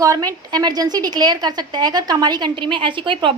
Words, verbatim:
government emergency declare कर सकता है अगर हमारी कंट्री में ऐसी कोई प्रॉब्लम